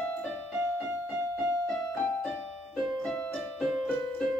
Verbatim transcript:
(no speech)